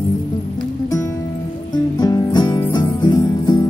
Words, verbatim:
(no speech)